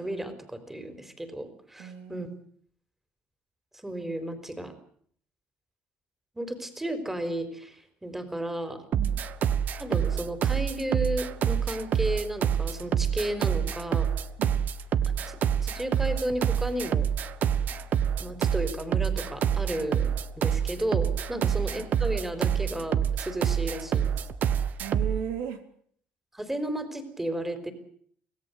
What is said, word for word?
ウィラーとかっていうんですけど、うん、そういう街がほんと地中海だから、多分その海流の関係なのか、その地形なのか、地中海沿いに他にも町というか村とかあるんですけど、なんかそのエッタウィラだけが涼しいらしいです。へえ。風の街って言われて